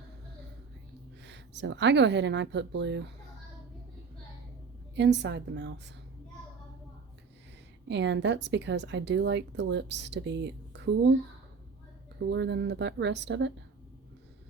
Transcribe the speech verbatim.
So I go ahead and I put blue inside the mouth. And that's because I do like the lips to be cool, cooler than the rest of it.